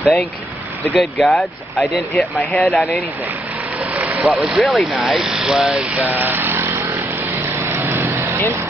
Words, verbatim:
Thank the good gods, I didn't hit my head on anything. What was really nice was uh, in